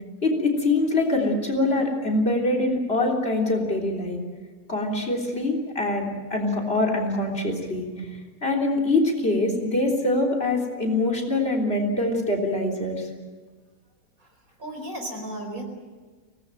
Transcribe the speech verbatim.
It, it seems like a ritual are embedded in all kinds of daily life, consciously and unco- or unconsciously. And in each case, they serve as emotional and mental stabilizers. Oh, yes, and uh,